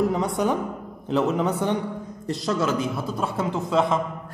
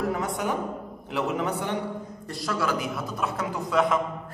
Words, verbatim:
قلنا مثلا لو قلنا مثلا الشجرة دي هتطرح كام تفاحة؟